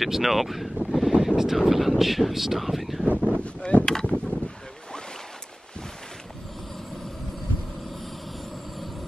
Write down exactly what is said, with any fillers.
Dip's knob. It's time for lunch. I'm starving.